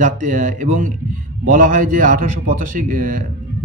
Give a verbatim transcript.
যাতে এবং বলা হয় যে আঠারোশো পঁচাশি